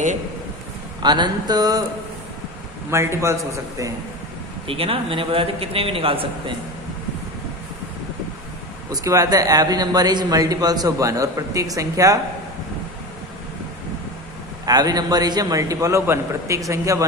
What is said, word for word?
अनंत multiples हो सकते हैं, ठीक है ना। मैंने बताया था कितने भी निकाल सकते हैं। उसके बाद है every number is multiples of one, और प्रत्येक संख्या every number is a multiple of one, प्रत्येक संख्या वन